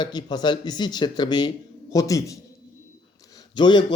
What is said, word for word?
की फसल इसी क्षेत्र में होती थी। जो ये